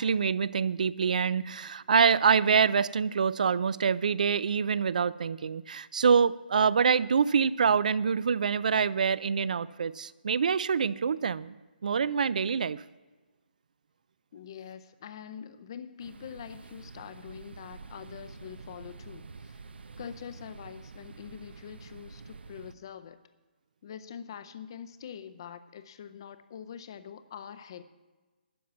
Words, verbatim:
actually made me think deeply, and I, I wear Western clothes almost every day, even without thinking. So, uh, but I do feel proud and beautiful whenever I wear Indian outfits. Maybe I should include them more in my daily life. Yes, and when people like you start doing that, others will follow too. Culture survives when individuals choose to preserve it. Western fashion can stay, but it should not overshadow our heritage.